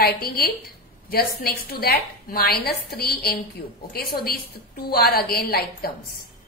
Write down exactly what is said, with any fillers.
writing it just next to that minus three m cube. Okay, so these two are again like terms.